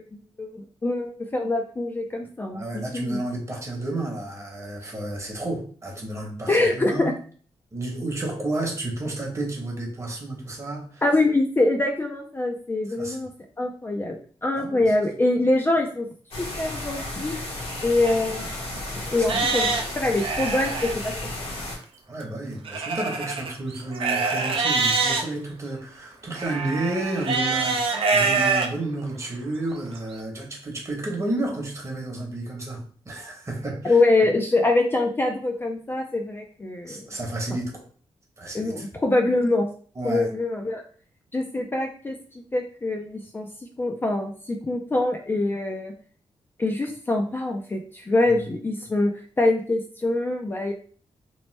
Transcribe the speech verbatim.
refaire de la plongée comme ça, hein, Ah ouais, c'est là, tu me donnes fini. envie de partir demain, là. Enfin, c'est trop. Ah, tu me donnes envie de partir demain. Du coup, turquoise, tu plonges ta tête, tu vois des poissons et tout ça. Ah oui, oui, c'est exactement ça. C'est Ça, c'est- vraiment, c'est incroyable, ah, ouais, incroyable. Et les gens, ils sont super gentils. Et, euh, et en plus, la nourriture, elle est trop bonne et c'est pas trop cher. ouais, bah oui. Parce que t'as l'impression que tout, tout, tout gentil, ils sont au soleil toute, euh, toute l'année, ils ont de la, ils ont de la bonne nourriture. Euh, tu vois, tu peux, tu peux être que de bonne humeur quand tu te réveilles dans un pays comme ça. Ouais, je- avec un cadre comme ça, c'est vrai que, Ça enfin, facilite, quoi. Ça euh, facilite. probablement, Ouais. probablement. Mais, je sais pas qu'est-ce qui fait qu'ils sont si, con- enfin, si contents et, euh, et juste sympas en fait. Tu vois, Mm. ils sont, t'as une question, bah,